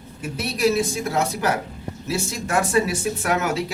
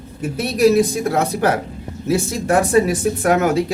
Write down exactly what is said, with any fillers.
कि दी गई निश्चित राशि पर निश्चित दर से निश्चित समयावधि